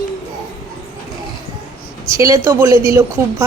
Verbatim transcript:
ছেলে তো বলে দিল খুব ভালো।